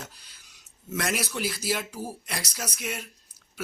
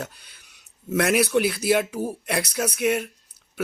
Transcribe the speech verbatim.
मैंने इसको लिख दिया टू एक्स का स्क्वायर